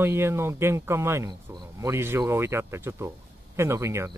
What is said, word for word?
家の玄関前にもその盛り塩が置いてあったり、ちょっと変な雰囲気なんで